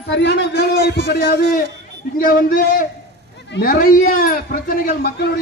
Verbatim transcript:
சரியான வேலை வாய்ப்பு கிடையாது. இங்க வந்து நிறைய பிரச்சனைகள் மக்களுடைய